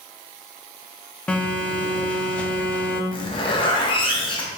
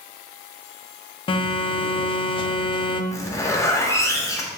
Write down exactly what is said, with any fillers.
(no speech)